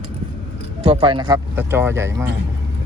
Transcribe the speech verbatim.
ทั่วไปนะครับแต่จอใหญ่มาก